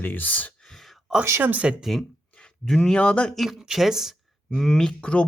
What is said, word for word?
yüz. Akşemseddin dünyada ilk kez mikroba